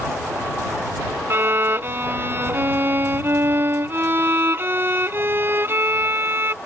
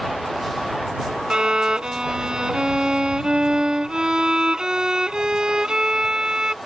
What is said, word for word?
(no speech)